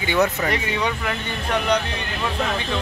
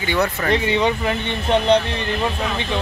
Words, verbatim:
river front एक river front की इंशाल्लाह भी रिवर फ्रंट भी